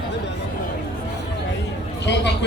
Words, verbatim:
show